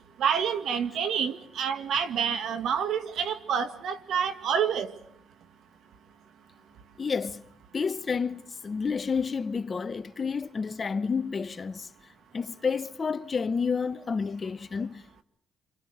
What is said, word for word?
while in maintaining and my ba- uh, boundaries and a personal time always. Yes, peace strengthens relationship because it creates understanding, patience, and space for genuine communication.